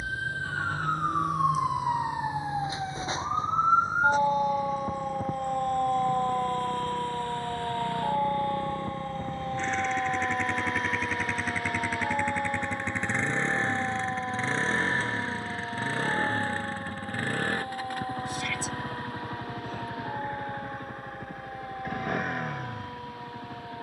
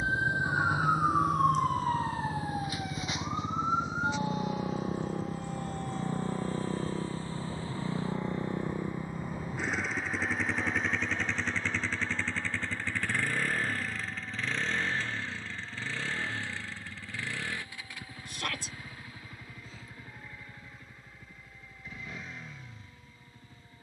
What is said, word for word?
(no speech)